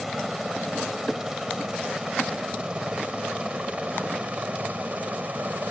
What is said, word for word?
(no speech)